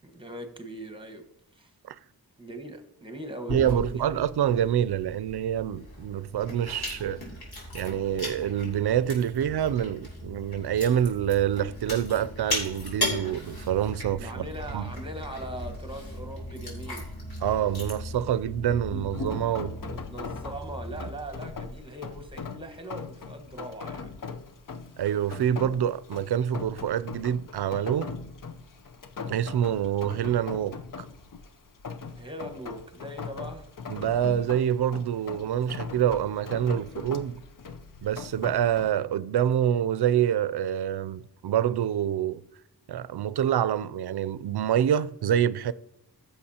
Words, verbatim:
جمال كبير، ايوه. جميله جميله قوي هي نور الفكره فؤاد دي. اصلا جميله، لان هي نور فؤاد مش يعني البنايات اللي فيها من من ايام ال- الاحتلال بقى بتاع الانجليز وفرنسا وفي عاملينها عاملينها على طراز اوروبي جميل. اه منسقه جدا ومنظمه و... منظمه، لا لا لا جميله، هي بورسعيد كلها حلوه وفؤاد روعه يعني. ايوه في برضو مكان في بور فؤاد جديد عملوه اسمه هيلاند ووك. هنا نوك ده ايه ده بقى؟ ده زي برضو ممشى كده او مكان للخروج، بس بقى قدامه زي آم، برضو مطل على يعني مية زي بحيرة